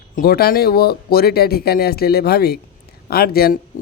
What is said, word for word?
गोठाणे व कोरेट या ठिकाणी असलेले भाविक आठ जण